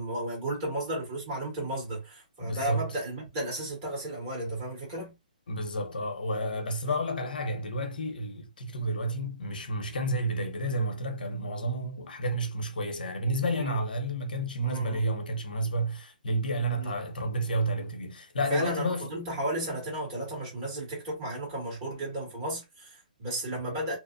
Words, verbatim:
مجهولة المصدر الفلوس معلومة المصدر. فده مبدأ بالظبط. المبدأ الأساسي بتاع غسيل الأموال. أنت فاهم الفكرة؟ بالظبط اه و- بس بقى اقول لك على حاجه، دلوقتي التيك توك دلوقتي مش مش كان زي البدايه. البدايه زي ما قلت لك كان معظمه حاجات مش مش كويسه يعني، بالنسبه لي انا على الاقل ما كانتش مناسبه ليا، وما مم. كانتش مناسبه للبيئه اللي انا اتع- مم. اتربيت فيها وتعلمت فيها. لا فعلا دلوقتي انا بقى في- فضلت حوالي سنتين او ثلاثه مش منزل تيك توك، مع انه كان مشهور جدا في مصر. بس لما بدأ